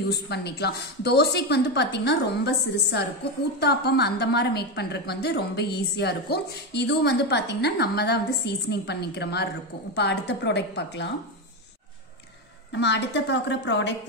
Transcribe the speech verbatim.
Use பண்ணிக்கலாம். தோசைக்கு வந்து பாத்தீங்கன்னா ரொம்ப சிறுசா இருக்கும். ஊத்தாப்பம் அந்த மாதிரி மேக் பண்றதுக்கு வந்து ரொம்ப ஈஸியா இருக்கும். இதுவும் வந்து பாத்தீங்கன்னா நம்ம தான் வந்து சீசனிங் பண்ணிக்கிற மாதிரி இருக்கும். இப்ப அடுத்த ப்ராடக்ட் பார்க்கலாம். நம்ம அடுத்த பார்க்குற ப்ராடக்ட்